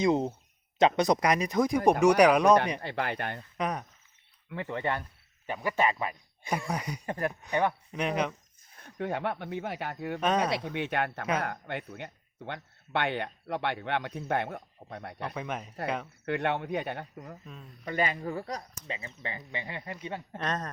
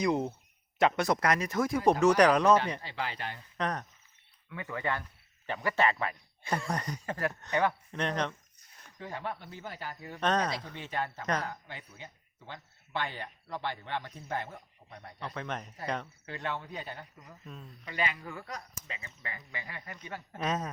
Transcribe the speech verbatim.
อยู่จากประสบการณ์นี่ที่ที่ผมดูแต่ละรอบเนี่ยไอ้ใบอาจารย์อ่าไม่สวยอาจารย์แต่มันก็แตกใหม่แตกใหม่ใช่ป่ะนะครับคือถามว่ามันมีบ้างอาจารย์คือแม้แต่เคมีอาจารย์ถามว่าใบสวยเงี้ยถูกไหมใบอ่ะรอบใบถึงเวลามาทิ้งใบมันก็ออกไปใหม่ออกไปใหม่ใช่คือเราไม่ที่อาจารย์นะคือแรงคือก็แบ่งแบ่งแบ่งให้ให้กินบ้าง